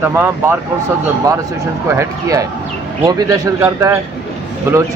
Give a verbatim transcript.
तमाम बार काउंसिल्स और bar association को हेड किया है, वो भी दहशतगर्द है। बलोच